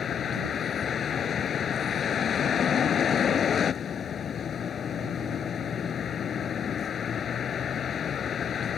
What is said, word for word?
(no speech)